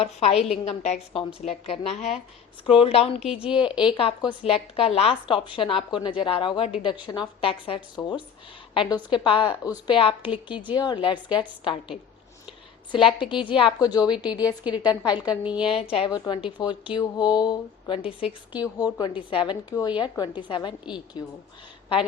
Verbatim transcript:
और file income tax form select करना है। स्क्रॉल डाउन कीजिए, एक आपको सिलेक्ट का लास्ट ऑप्शन आपको नजर आ रहा होगा, deduction of tax at source, and उसके पास उस पर आप क्लिक कीजिए और लेट्स गेट स्टार्टेड। सिलेक्ट कीजिए आपको जो भी टीडीएस की रिटर्न फाइल करनी है, चाहे वो ट्वेंटी फोर क्यू हो, ट्वेंटी सिक्स क्यू हो, ट्वेंटी सेवन क्यू हो या ट्वेंटी सेवन ई क्यू हो।